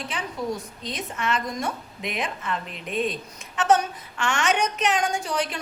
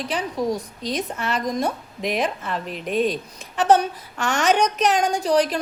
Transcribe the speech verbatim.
Whose is ആകുന്നു there അവിടെ. അപ്പം ആരൊക്കെയാണെന്ന് ചോദിക്കണം.